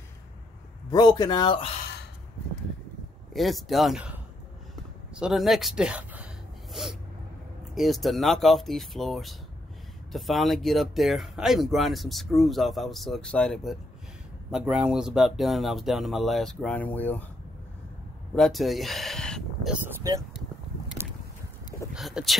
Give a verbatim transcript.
broken out. It's done. So the next step is to knock off these floors, to finally get up there. I even grinded some screws off. I was so excited, but my grind wheel's about done, and I was down to my last grinding wheel. But I tell you, this has been a challenge.